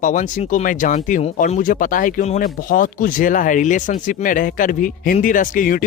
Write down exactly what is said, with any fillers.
पवन सिंह को मैं जानती हूँ और मुझे पता है कि उन्होंने बहुत कुछ झेला है रिलेशनशिप में रहकर भी। हिंदी रस के यूट्यूब